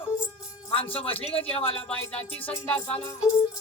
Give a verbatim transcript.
माणसं बसली ग जेवायला बाई जाती संडासाला.